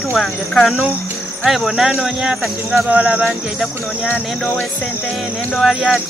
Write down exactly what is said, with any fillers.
tuwange kano aye bonna anoonya kati nga abawala bangi aida kunoonya nendo ow'essente nendo ali ati